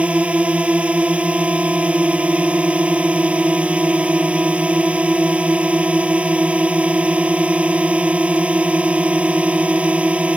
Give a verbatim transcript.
(no speech)